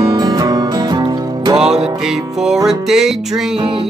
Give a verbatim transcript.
What a day for a daydream.